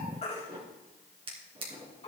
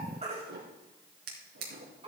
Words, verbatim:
(no speech)